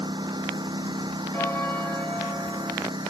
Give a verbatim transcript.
(no speech)